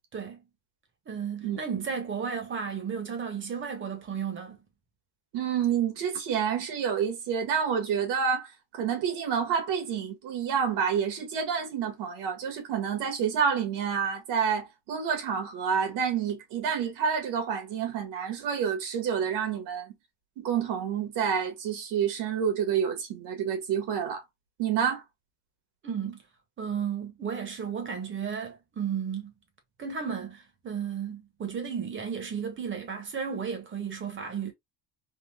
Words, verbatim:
对，嗯，那你在国外的话，有没有交到一些外国的朋友呢？嗯，之前是有一些，但我觉得可能毕竟文化背景不一样吧，也是阶段性的朋友，就是可能在学校里面啊，在工作场合啊，但你一旦离开了这个环境，很难说有持久的让你们共同再继续深入这个友情的这个机会了。你呢？嗯嗯，我也是，我感觉嗯，跟他们嗯，我觉得语言也是一个壁垒吧。虽然我也可以说法语。